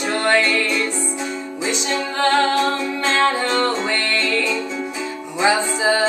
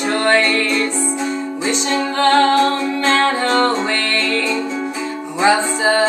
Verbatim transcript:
choice, wishing the man away, whilst